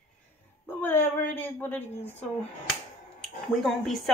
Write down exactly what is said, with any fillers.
But whatever, it is what it is. So we're gonna be